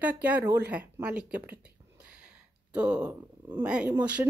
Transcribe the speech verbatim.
का क्या रोल है मालिक के प्रति। तो मैं इमोशन